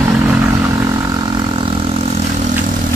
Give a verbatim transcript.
(no speech)